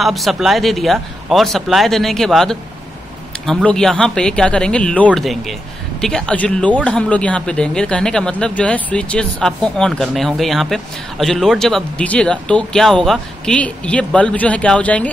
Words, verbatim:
अब सप्लाई दे दिया और सप्लाई देने के बाद हम लोग यहाँ पे क्या करेंगे, लोड देंगे। ठीक है, और जो लोड हम लोग यहाँ पे देंगे, कहने का मतलब जो है स्विचेस आपको ऑन करने होंगे यहाँ पे, और जो लोड जब अब दीजिएगा तो क्या होगा कि ये बल्ब जो है क्या हो जाएंगे,